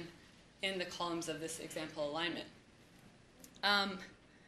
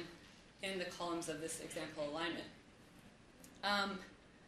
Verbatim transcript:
in the columns of this example alignment. Um,